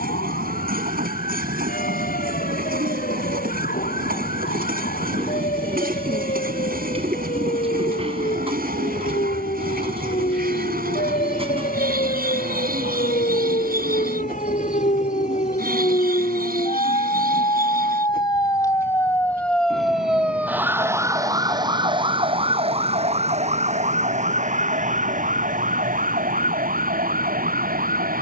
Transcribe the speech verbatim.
(no speech)